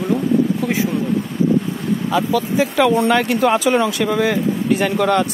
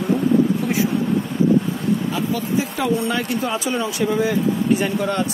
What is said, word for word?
খুবই সুন্দর। আর প্রত্যেকটা ওড়নায় কিন্তু আঁচলের অংশ এভাবে ডিজাইন করা আছে।